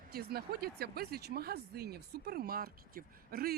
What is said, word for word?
знаходяться безліч магазинів, супермаркетів, ринків.